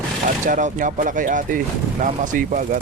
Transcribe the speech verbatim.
At shoutout nga pala kay ate na masipag at